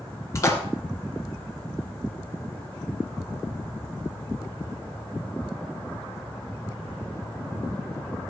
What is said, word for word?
(no speech)